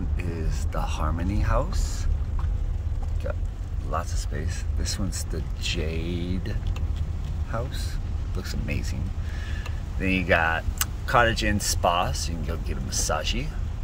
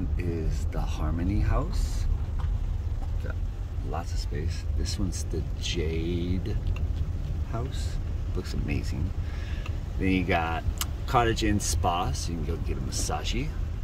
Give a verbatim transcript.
Is the Harmony House. Got lots of space. This one's the Jade House. Looks amazing. Then you got Cottage Inn Spa, so you can go get a massage.